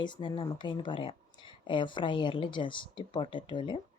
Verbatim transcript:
എന്ന് തന്നെ നമുക്കതിന് പറയാം. Air ഫ്രയറിൽ just പൊട്ടറ്റോയിൽ